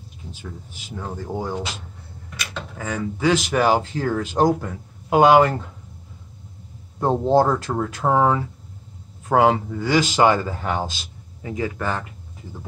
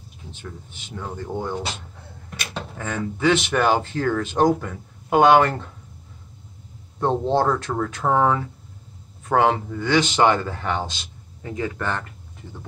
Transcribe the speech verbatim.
You can sort of smell the oils. And this valve here is open, allowing the water to return from this side of the house and get back to the boiler.